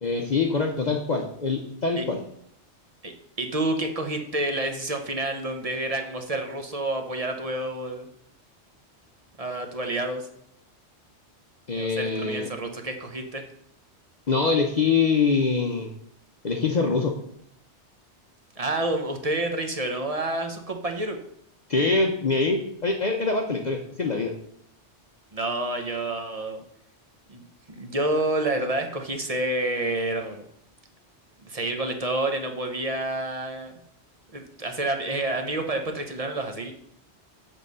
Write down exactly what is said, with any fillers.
Eh, sí, correcto, tal cual, el, tal ¿Y, cual. y, y tú qué escogiste la decisión final donde era como ser ruso, apoyar a tu, a tus aliados, o ser estadounidense o Eh, ruso? ¿Qué escogiste? no, elegí, elegí ser ruso. Ah, usted traicionó a sus compañeros. ¿Qué? Ni ahí. Ay, ay, Era parte de la historia, así es la vida. No, yo. Yo la verdad escogí ser. Seguir con la historia, no podía hacer am- eh, amigos para después traicionarlos así.